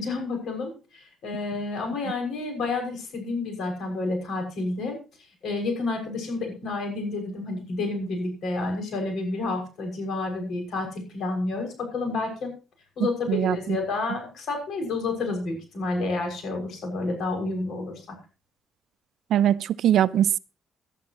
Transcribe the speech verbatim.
Can bakalım. Eee, ama yani bayağıdır istediğim bir zaten böyle tatildi. Eee, yakın arkadaşımı da ikna edince dedim hadi gidelim birlikte yani. Şöyle bir bir hafta civarı bir tatil planlıyoruz. Bakalım belki Çok iyi uzatabiliriz ya yapmışsın. da kısaltmayız da uzatırız büyük ihtimalle eğer şey olursa böyle daha uyumlu olursak. Evet, çok iyi yapmışsın.